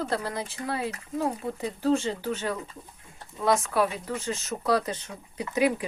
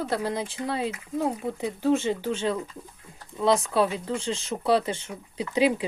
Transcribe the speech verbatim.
починають ну, бути дуже-дуже ласкаві, дуже шукати підтримки,